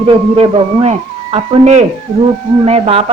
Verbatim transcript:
धीरे धीरे बहुएं अपने रूप में वापस